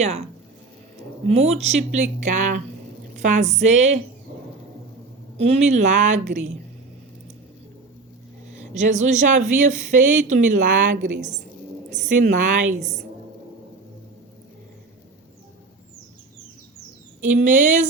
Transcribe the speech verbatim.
multiplicar, fazer um milagre. Jesus já havia feito milagres, sinais. E mesmo